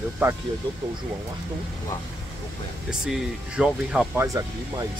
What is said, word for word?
Eu tá aqui, é o doutor João Arthur, lá. Esse jovem rapaz aqui, mas